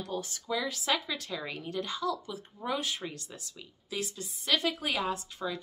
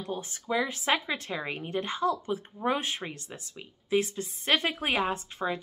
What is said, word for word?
Square secretary needed help with groceries this week. They specifically asked for a